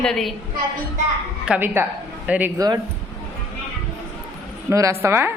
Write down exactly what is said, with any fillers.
అది కవిత. Very good. నువ్వు రాస్తావా?